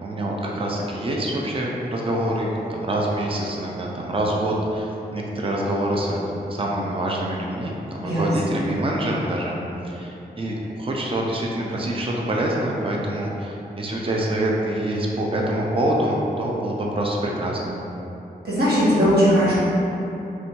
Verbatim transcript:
У меня вот как раз таки есть вообще разговоры там раз в месяц, иногда там раз в год. Некоторые разговоры с э, самыми важными людьми, там, Ясно. руководителями и менеджерами даже. И хочется вот действительно просить что-то полезное, поэтому если у тебя есть советы есть по этому поводу, то было бы просто прекрасно. Ты знаешь, я тебя очень хорошо